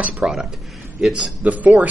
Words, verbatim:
product. It's the force